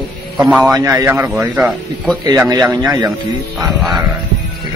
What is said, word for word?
kemauannya Eyang Rembogoro ikut eyang-eyangnya yang di Palar.